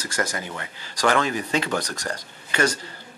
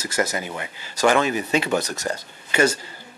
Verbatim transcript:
success anyway. So I don't even think about success because